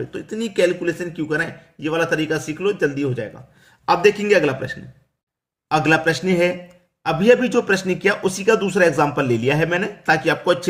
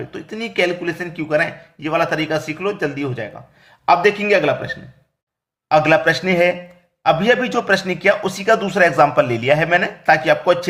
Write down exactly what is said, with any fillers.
तो इतनी कैलकुलेशन क्यों करें, ये वाला तरीका सीख लो, जल्दी हो जाएगा। अब देखेंगे अगला प्रश्न। अगला प्रश्न है, अभी अभी जो प्रश्न किया उसी का दूसरा एग्जांपल ले लिया है मैंने, ताकि आपको अच्छे